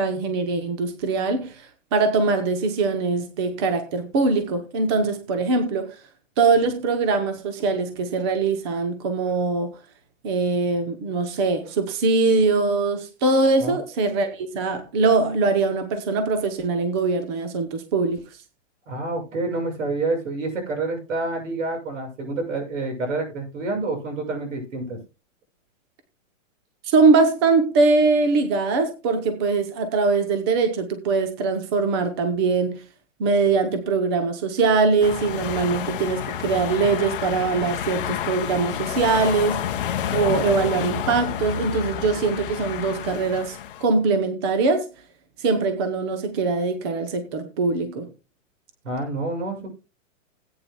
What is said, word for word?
ingeniería industrial para tomar decisiones de carácter público. Entonces, por ejemplo, todos los programas sociales que se realizan como, eh, no sé, subsidios, todo eso Ah, se realiza, lo, lo haría una persona profesional en gobierno y asuntos públicos. ah, ok, no me sabía eso. ¿Y esa carrera está ligada con la segunda ta- eh, carrera que estás estudiando o son totalmente distintas? Son bastante ligadas porque pues a través del derecho tú puedes transformar también mediante programas sociales y normalmente tienes que crear leyes para evaluar ciertos programas sociales o evaluar impactos. Entonces yo siento que son dos carreras complementarias siempre y cuando uno se quiera dedicar al sector público. Ah, no, no,